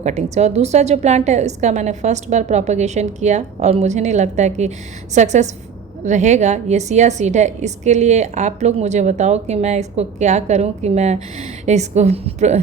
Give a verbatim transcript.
Cutting से। और दूसरा जो प्लांट है इसका मैंने फर्स्ट बार प्रोपगेशन किया और मुझे नहीं लगता है कि सक्सेस रहेगा। ये सिया सीड है, इसके लिए आप लोग मुझे बताओ कि मैं इसको क्या करूं कि मैं इसको